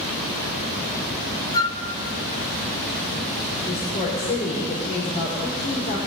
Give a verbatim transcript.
This is Fort City. It takes about fifteen